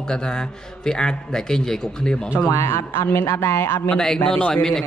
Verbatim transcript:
cái ta vì ai đại kênh gì cũng không đi mỏng trong ngoài admin admin admin